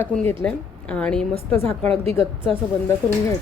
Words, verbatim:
टाकून घेतलं आहे आणि मस्त झाकण अगदी गच्च असं बंद करून घ्यायचं.